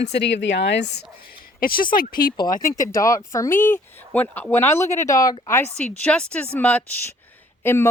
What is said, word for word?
Density of the eyes. It's just like people. I think the dog, for me, when when I look at a dog, I see just as much emotion